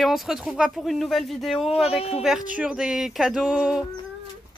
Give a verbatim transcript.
Et on se retrouvera pour une nouvelle vidéo avec l'ouverture des cadeaux.